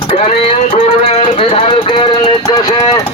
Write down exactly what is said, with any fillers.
ক্যানিং পূর্বের বিধায়কের নির্দেশে